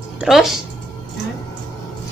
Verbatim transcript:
Terus?